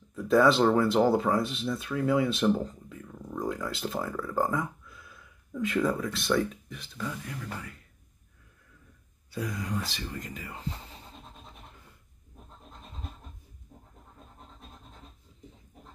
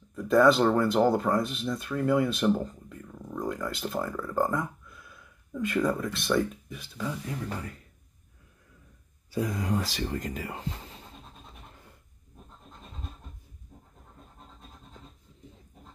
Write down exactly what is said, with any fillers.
The Dazzler wins all the prizes, and that three million symbol would be really nice to find right about now. I'm sure that would excite just about everybody. So let's see what we can do.